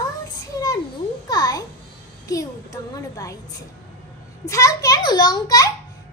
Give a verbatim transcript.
জাল ছেঁড়া নৌকায় কেউ দাঁড় বাইছে। ঝাল কেন লঙ্কায়?